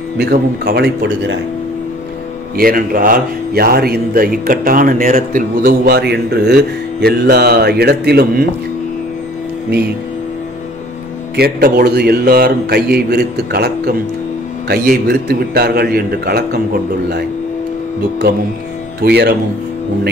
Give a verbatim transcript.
மிகவும் கவலைப்படுகிறாய். ஏனென்றால் யார் இந்த இக்கட்டான நேரத்தில் உதவுவார் என்று எல்லா இடத்திலும் நீ கேட்டபொழுது எல்லாரும் கையை விரித்து கலக்கம் கையை விரித்து விட்டார்கள் என்று கலக்கம் கொண்டுள்ளாய். துக்கமும் துயரமும் உன்னை